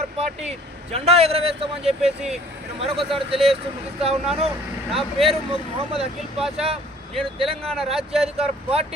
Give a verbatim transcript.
Party జెండా ఎగరవేస్తామని చెప్పేసి నేను మరొకసారి తెలియజేస్తూ ముగిస్తా ఉన్నాను. నా పేరు మొహమ్మద్ అఖిల్ పాషా. నేను తెలంగాణ రాజ్యాధికార పార్టీ